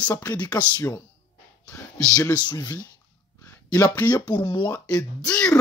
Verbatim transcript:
sa prédication. Je l'ai suivi. Il a prié pour moi et dire